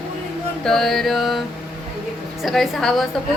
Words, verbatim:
तर सकाळी सहा वाजता